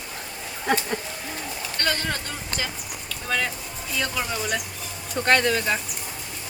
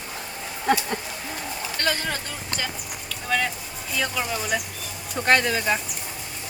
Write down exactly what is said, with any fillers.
রোদ উঠছে, এবারে ইয়ে করবে বলে শুকাই দেবে গা।